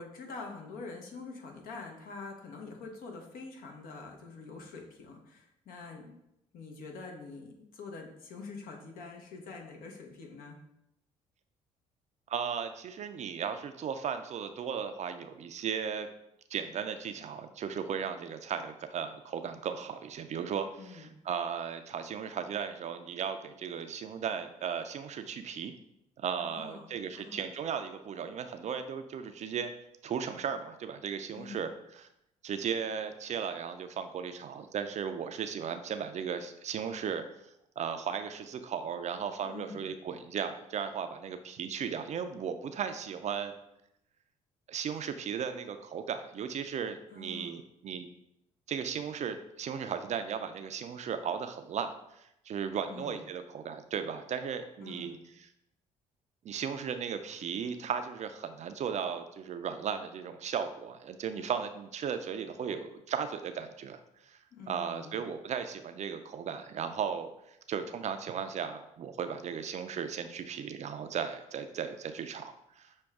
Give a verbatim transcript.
我知道很多人西红柿炒鸡蛋，他可能也会做得非常的就是有水平。那你觉得你做的西红柿炒鸡蛋是在哪个水平呢？呃，其实你要是做饭做的多了的话，有一些简单的技巧，就是会让这个菜的呃口感更好一些。比如说，嗯呃，炒西红柿炒鸡蛋的时候，你要给这个西红蛋呃西红柿去皮，呃，哦，这个是挺重要的一个步骤，因为很多人都就是直接图省事儿嘛，就把这个西红柿嗯直接切了，然后就放锅里炒。但是我是喜欢先把这个西西红柿，呃，划一个十字口儿，然后放热水里嗯滚一下，这样的话把那个皮去掉。因为我不太喜欢西红柿皮的那个口感，尤其是你哦你这个西红柿西红柿炒鸡蛋，你要把那个西红柿熬得很烂，就是软糯一些哦的口感，对吧？但是你嗯你西红柿的那个皮，它就是很难做到就是软烂的这种效果，呃就是你放在你吃在嘴里头会有扎嘴的感觉。啊，所以我嗯不太喜欢这个口感。然后就通常情况下，我会把这个西红柿先去皮，然后再再再再去炒。